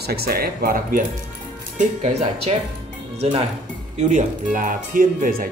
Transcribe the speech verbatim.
sạch sẽ và đặc biệt thích cái giải chép dây này. Ưu điểm là thiên về giải